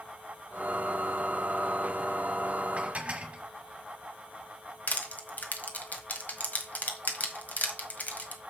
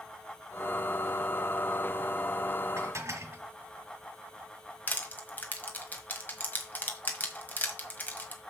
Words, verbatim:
(no speech)